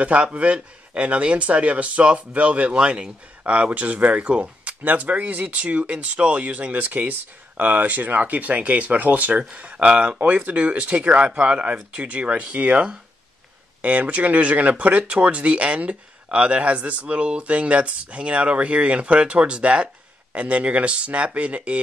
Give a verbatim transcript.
the top of it, and on the inside you have a soft velvet lining, uh, which is very cool. Now it's very easy to install using this case. Uh, excuse me, I'll keep saying case, but holster. Uh, all you have to do is take your iPod. I have the two G right here, and what you're going to do is you're going to put it towards the end uh, that has this little thing that's hanging out over here. You're going to put it towards that, and then you're going to snap it in